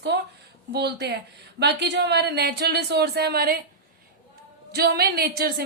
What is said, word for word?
को बोलते हैं। बाकी जो हमारे नेचुरल रिसोर्स है, हमारे जो हमें नेचर से